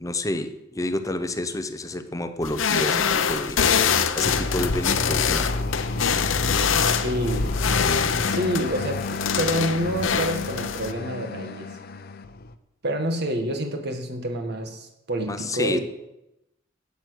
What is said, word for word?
No sé, yo digo tal vez eso es, es hacer como apología a ese tipo de, a ese tipo de delitos, ¿no? Sí, sí, o sea, pero no acabas con el problema de raíz. Pero no sé, yo siento que ese es un tema más político. Más sí.